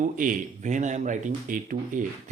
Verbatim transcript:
two A, when I am writing A two A,